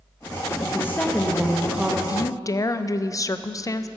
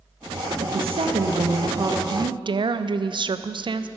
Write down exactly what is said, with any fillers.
The second woman called, "Do you dare, under these circumstances,